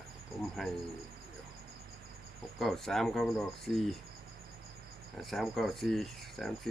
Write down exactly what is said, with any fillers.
ผมให้หกเก้าสามเขาดอกสี่สามเก้าสี่สามสี่